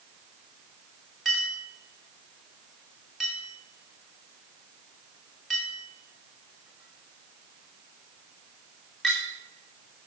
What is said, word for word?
(no speech)